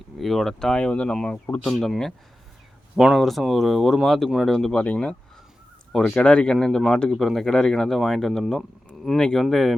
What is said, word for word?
இதோட தாயை வந்து நம்ம கொடுத்துருந்தோம்ங்க. போன வருஷம் ஒரு ஒரு மாதத்துக்கு முன்னாடி வந்து பார்த்திங்கன்னா ஒரு கிடாரி கன்று, இந்த மாட்டுக்கு பிறந்த கிடாரி கன்று தான் வாங்கிட்டு வந்திருந்தோம். இன்றைக்கி வந்து